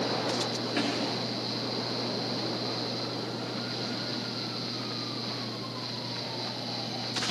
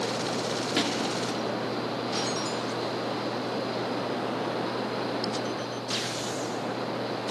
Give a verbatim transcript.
(no speech)